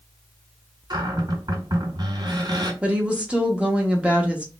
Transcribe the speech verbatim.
But he was still going about his